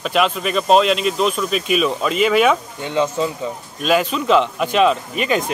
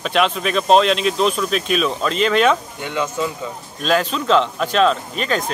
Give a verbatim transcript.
पचास रुपए का पाव यानी कि दो सौ रुपए किलो। और ये भैया ये लहसुन का लहसुन का अचार, ये कैसे?